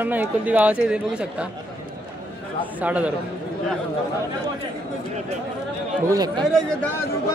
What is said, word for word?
एकुलती गावाचे ते बघू शकता साठ हजार बघू शकता।